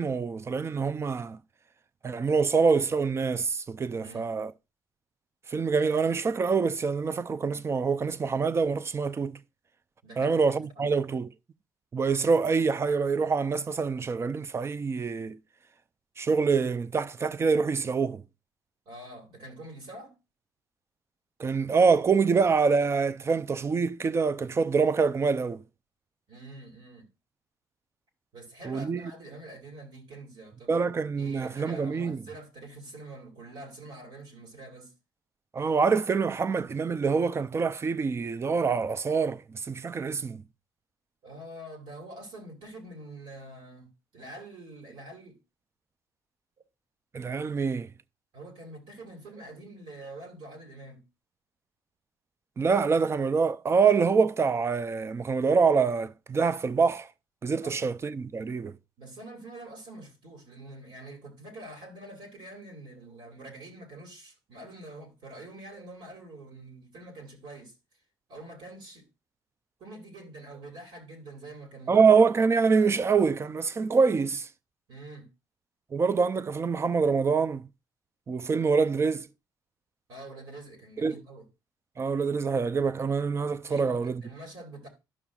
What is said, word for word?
وطالعين ان هم هيعملوا عصابة ويسرقوا الناس وكده. ففيلم جميل. انا مش فاكره قوي، بس يعني انا فاكره كان اسمه، هو كان اسمه حمادة ومراته اسمها توتو. هيعملوا عصابة حمادة وتوتو، وبقى يسرقوا اي حاجة بقى، يروحوا على الناس مثلا اللي شغالين في اي شغل من تحت لتحت كده، يروحوا يسرقوهم. اه ده كان كوميدي صح؟ كان اه كوميدي بقى، على انت فاهم تشويق كده، كان شوية دراما كده جمال قوي. امم امم بس حلوه افلام وليه. عادل امام القديمه دي، كنز لا لا، يعتبر. كان دي افلامه حاجه جميل. مؤثره في تاريخ السينما كلها، السينما العربيه مش المصريه بس. اه، وعارف فيلم محمد امام اللي هو كان طالع فيه بيدور على الاثار، بس مش فاكر اسمه. اه ده هو اصلا متاخد من آه، العيال العيال. العيال مين؟ هو كان متاخد من فيلم قديم لوالده عادل امام. لا لا، ده كان بيدور، اه اللي هو بتاع آه، ما كانوا بيدوروا على دهب في البحر، جزيرة اه الشياطين تقريبا. بس انا الفيلم ده اصلا ما شفتوش، لان يعني كنت فاكر على حد ما انا فاكر يعني ان المراجعين ما كانوش، ما قالوا ان هو- في رايهم يعني ان هم قالوا ان الفيلم ما كانش كويس، او ما كانش كوميدي جدا او بيضحك جدا زي ما كان اه، المفروض. هو كان يعني مش قوي كان، بس كان كويس. امم وبرضه عندك افلام محمد رمضان، وفيلم ولاد رزق. اه ولاد رزق كان جميل قوي. اه، ولاد رزق هيعجبك، انا أنا عايزك تتفرج على ولاد رزق. المشهد بتاع